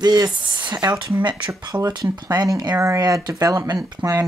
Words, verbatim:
This Elton Metropolitan Planning Area Development Plan